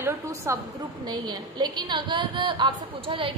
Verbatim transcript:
To सब group नहीं है। लेकिन अगर आपसे पूछा जाए